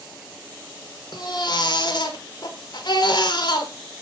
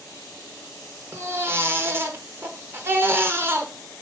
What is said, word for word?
(no speech)